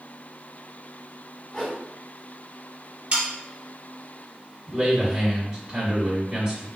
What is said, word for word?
Lay the hand tenderly against